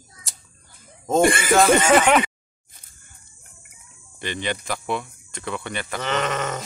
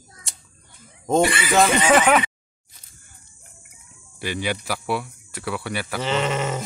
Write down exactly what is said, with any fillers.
Oh, jalan. Dan nyetak po, juga aku nyetak po.